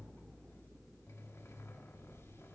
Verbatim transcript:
(no speech)